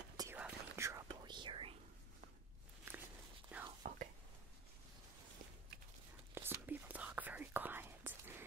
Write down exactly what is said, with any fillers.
Do you have any trouble hearing? No? Okay. Just some people talk very quiet.